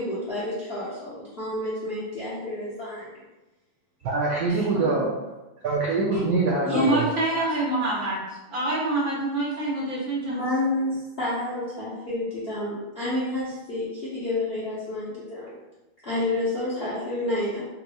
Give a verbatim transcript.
بود برای چهار سال بود. حامد مهدی علیرضا همین تأخیری بود تأخیری بود نیل رو مایک تایی آقای محمد آقای محمد رو مایک تایی مدرسون جان من سهر رو تأخیری دیدم. امین هستی؟ کی دیگه به غیر از من دیدم؟ علیرضا رو تأخیری ندیدم.